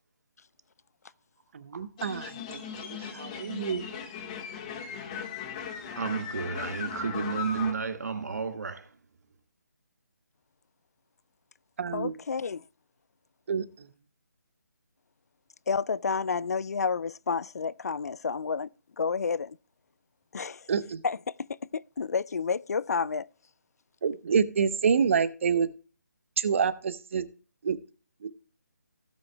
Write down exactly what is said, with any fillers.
Ảnh tài hảo gì? I'm good. I ain't cooking none tonight. I'm all right. Um, Okay. Mm-mm. Elder Don, I know you have a response to that comment, so I'm going to go ahead and let you make your comment. It, it seemed like they were two opposite